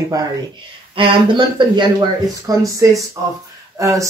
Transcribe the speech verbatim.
January. And the month of January is consists of uh,